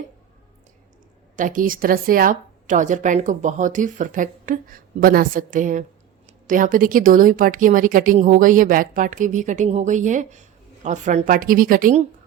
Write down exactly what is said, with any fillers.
ताकि इस तरह से आप ट्राउज़र पैंट को बहुत ही परफेक्ट बना सकते हैं। तो यहाँ पे देखिए दोनों ही पार्ट की हमारी कटिंग हो गई है, बैक पार्ट की भी कटिंग हो गई है और फ्रंट पार्ट की भी कटिंग